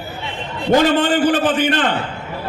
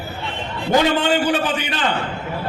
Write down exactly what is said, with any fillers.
போன மாதம் கூட பாத்தீங்கன்னா